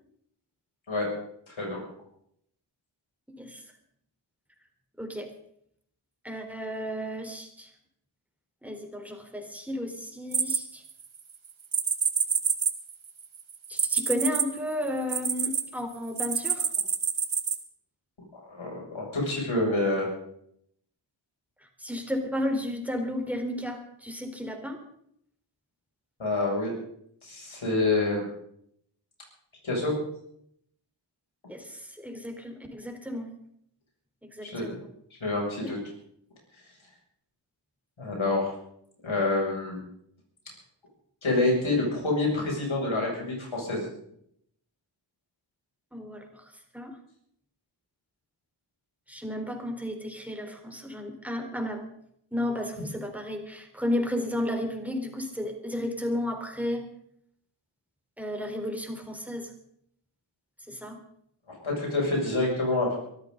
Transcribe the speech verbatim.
Ouais, très bien. Yes. Ok. Euh, Vas-y, dans le genre facile aussi. Tu t'y connais un peu euh, en, en peinture? Un, un tout petit peu, mais euh, Si je te parle du tableau Guernica, tu sais qui l'a peint? ah oui, c'est Picasso. Yes, exactement, exactement, J'ai exactement. j'ai eu un petit doute. Alors, euh, quel a été le premier président de la République française? Oh, alors ça, je sais même pas quand a été créée la France. J'en- Ah, ah bah, non, parce que c'est pas pareil. Premier président de la République, du coup, c'était directement après euh, la Révolution française, c'est ça? Alors, pas tout à fait directement après.